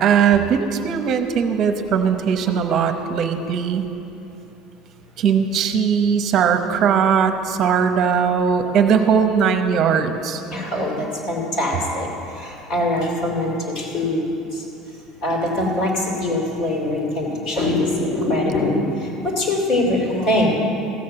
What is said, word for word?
I've been experimenting with fermentation a lot lately. Kimchi, sauerkraut, sourdough, and the whole nine yards. Oh, that's fantastic. I love fermented foods. Uh, the complexity of flavoring can achieve is incredible. What's your favorite thing?